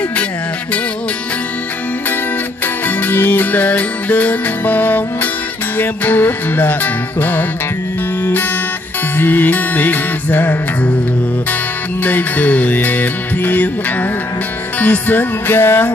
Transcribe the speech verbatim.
nhà cô nhìn anh đơn bóng nghe buốt lặng con tim riêng mình giang dở nay đời em thiếu anh như sân ga